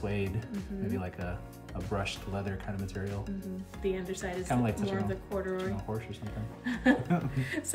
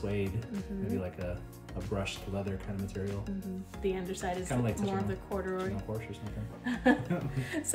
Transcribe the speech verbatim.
suede, mm-hmm. maybe like a, a brushed leather kind of material. Mm-hmm. The underside is kind of like more of the corduroy. Horse or something. So